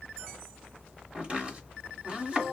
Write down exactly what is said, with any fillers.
(no speech)